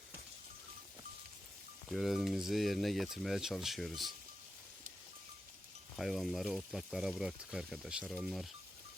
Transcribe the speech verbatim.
Görevimizi yerine getirmeye çalışıyoruz. Hayvanları otlaklara bıraktık arkadaşlar. Onlar